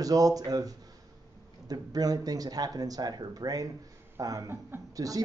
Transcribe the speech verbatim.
result of the brilliant things that happen inside her brain. Um, to see